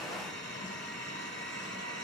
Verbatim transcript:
(no speech)